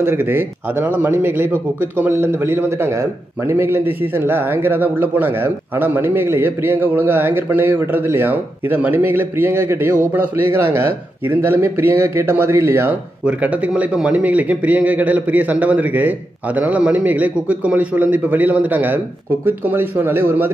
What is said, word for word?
இருக்குது. அதனால மணிமேகலை இப்ப குக் வித் கோமாளில இருந்து வெளியில வந்துட்டாங்க. மணிமேகலை இந்த சீசன்ல ஆங்கரா தான் உள்ள போனாங்க. ஆனா மணிமேகலையே பிரியங்கா ஒழுங்கா ஆங்கர் பண்ணவே விடுறது இல்லையா. இதை மணிமேகலை பிரியங்கா கிட்டயே ஓப்பனா சொல்லியிருக்காங்க. இருந்தாலுமே பிரியங்கா கேட்ட மாதிரி இல்லையா. ஒரு கட்டத்துக்கு மேல இப்ப மணிமேகலைக்கும் பிரியங்கா கடையில பெரிய சண்டை வந்திருக்கு. அதனால மணிமேகலை குக் வித் கோமாளி ஷோல இருந்து இப்ப வெளியில வந்துட்டாங்க. குக் வித் கோமாளி ஷோனாலே ஒரு மாதிரி